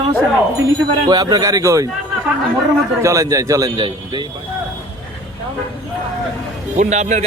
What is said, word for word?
কই আপনার গাড়ি কই? চলেন যাই চলেন যাই কোনটা আপনার